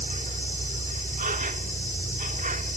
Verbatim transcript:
(no speech)